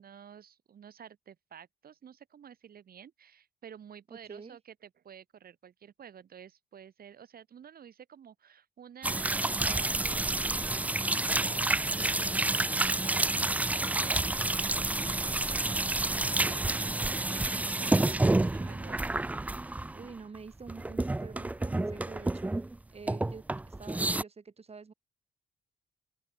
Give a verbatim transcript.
unos, unos artefactos, no sé cómo decirle bien, pero muy Ok. poderoso que te puede correr cualquier juego. Entonces puede ser, o sea, uno lo dice como una esfera y tiene como varios Uy, no me diste un buen sitio. Sí, de hecho, eh, yo estaba, yo sé que tú sabes